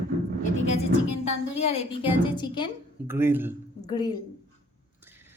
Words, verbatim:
এদিকে আছে চিকেন তান্দুরি আর এদিকে আছে চিকেন গ্রিল গ্রিল